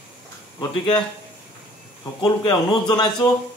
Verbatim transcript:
গতিকে সকলোকে অনুৰোধ জনাইছো